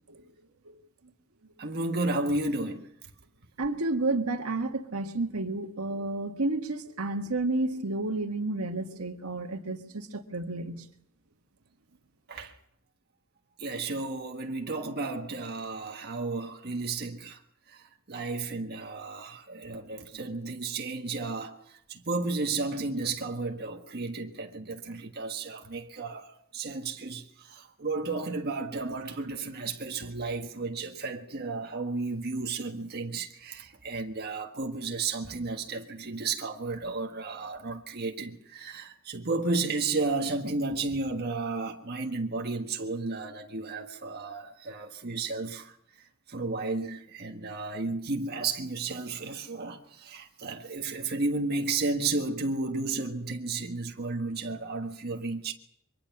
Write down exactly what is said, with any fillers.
I'm doing good. How are you doing? I'm too good, but I have a question for you. Uh, can you just answer me, is slow living realistic or it is just a privileged? Yeah, so when we talk about uh, how realistic life and uh, you know that certain things change, uh, so purpose is something discovered or created that, that definitely does uh, make uh, sense because we're all talking about uh, multiple different aspects of life which affect uh, how we view certain things. And uh, purpose is something that's definitely discovered or uh, not created. So purpose is uh, something that's in your uh, mind and body and soul uh, that you have uh, uh, for yourself for a while, and uh, you keep asking yourself if uh, that if, if it even makes sense uh, to do certain things in this world which are out of your reach.